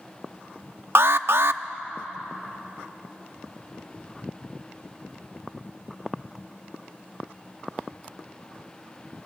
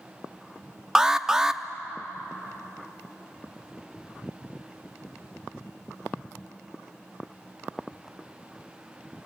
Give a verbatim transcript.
(no speech)